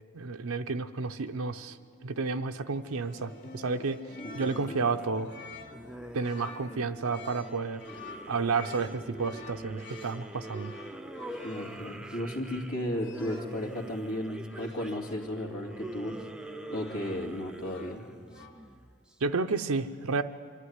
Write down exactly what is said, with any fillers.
en el que nos conocí, nos, que teníamos esa confianza, a pesar de que yo le confiaba todo, tener más confianza para poder hablar sobre este tipo de situaciones que estábamos pasando. ¿Y vos sentís que tu expareja también reconoce esos errores que tuvo o que no todavía? Yo creo que sí, realmente